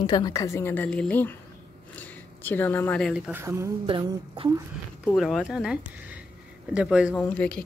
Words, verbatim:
Entrando na casinha da Lili, tirando amarelo e passando um branco por hora, né? Depois vamos ver o que